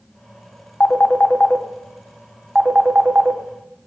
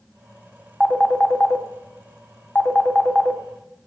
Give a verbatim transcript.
(no speech)